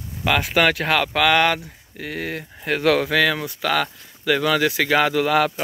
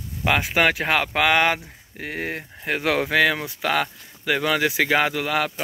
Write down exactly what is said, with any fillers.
bastante rapado e resolvemos estar levando esse gado lá para